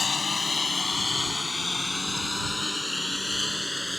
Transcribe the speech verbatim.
(no speech)